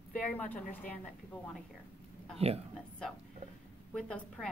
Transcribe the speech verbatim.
very much understand that people want to hear um, yeah. this. So with those parameters.